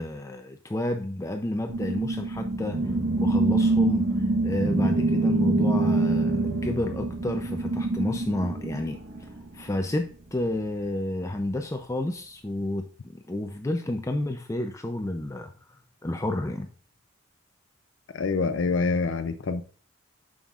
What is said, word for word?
تواب قبل ما ابدا الموسم حتى واخلصهم. آه، بعد كده الموضوع آه، كبر اكتر ففتحت مصنع يعني. فسبت آه، هندسة خالص و... وفضلت مكمل في الشغل ال- الحر يعني. ايوه ايوه ايوه يعني. طب